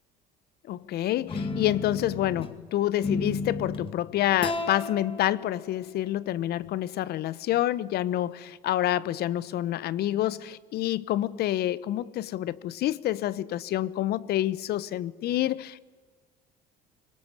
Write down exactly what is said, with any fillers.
Okey. Y entonces, bueno, tú decidiste por tu propia paz mental, por así decirlo, terminar con esa relación, ya no ahora, pues, ya no son amigos, ¿y cómo te cómo te sobrepusiste a esa situación? ¿Cómo te hizo sentir?